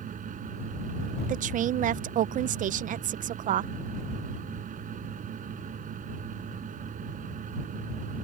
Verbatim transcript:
The train left Oakland Station at six o'clock.